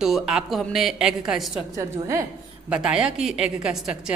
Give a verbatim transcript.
तो आपको हमने एग का स्ट्रक्चर जो है बताया कि एग का स्ट्रक्चर